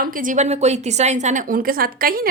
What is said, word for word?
उनके जीवन में कोई तीसरा इंसान है, उनके साथ कहीं